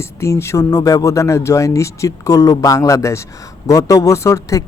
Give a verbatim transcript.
তিন শূন্য ব্যবধানে জয় নিশ্চিত করল বাংলাদেশ। গত বছর থেকে